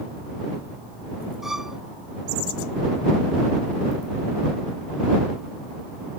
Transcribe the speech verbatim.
(no speech)